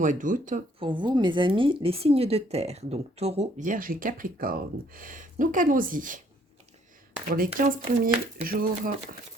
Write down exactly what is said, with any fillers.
Mois d'août, pour vous, mes amis, les signes de terre, donc Taureau, Vierge et Capricorne. Donc, allons-y. Pour les quinze premiers jours